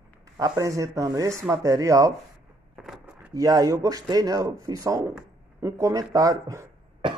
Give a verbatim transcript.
apresentando esse material. E aí eu gostei, né? Eu fiz só um, um comentário.